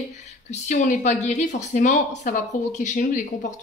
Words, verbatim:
que si on n'est pas guéri, forcément, ça va provoquer chez nous des comportements